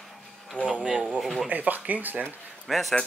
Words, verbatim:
Wow, wow, wow, wow. Hey, wacht, Kingsland. Mensen,